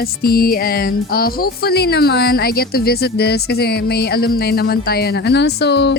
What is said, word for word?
and uh, hopefully naman I get to visit this kasi may alumni naman tayo na ano. So